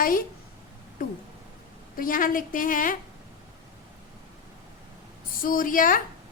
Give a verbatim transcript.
By two. तो यहाँ लिखते हैं सूर्य